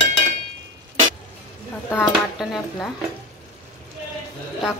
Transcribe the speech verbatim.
आता हा वाटण आहे आपला टाक